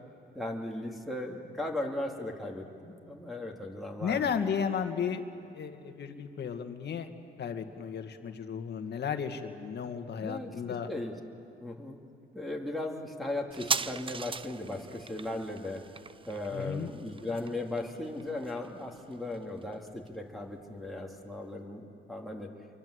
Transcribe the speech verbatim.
Yani lise galiba üniversitede kaybettim ama evet önceden vardı. Neden diye hemen bir, eee, virgül koyalım. Niye kaybettin o yarışmacı ruhunu? Neler yaşadın? Ne oldu Ya, işte, hayatında? şey, hı hı, eee, biraz, işte, hayat çeşitlenmeye başlayınca başka şeylerle de, Hı emm, hı. ilgilenmeye başlayınca, hani, a aslında, hani, o dersteki rekabetin veya sınavların falan, hani